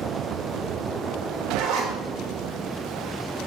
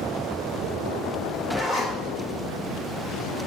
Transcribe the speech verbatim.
(no speech)